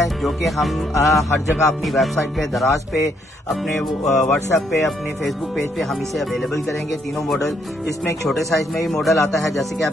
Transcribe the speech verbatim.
जो कि हम आ, हर जगह अपनी वेबसाइट पे, दराज पे, अपने व्हाट्सएप पे, अपने फेसबुक पेज पे हम इसे अवेलेबल करेंगे तीनों मॉडल। इसमें एक छोटे साइज में भी मॉडल आता है, जैसे कि